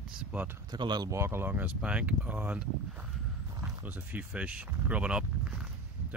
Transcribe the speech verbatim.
But I took a little walk along this bank and there was a few fish grubbing up